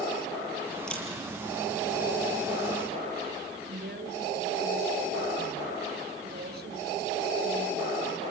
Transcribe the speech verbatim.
There is a place for everyone. It also makes it feel like